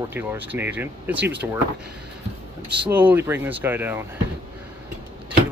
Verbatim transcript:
fourteen dollars Canadian. It seems to work. I'm slowly bring this guy down.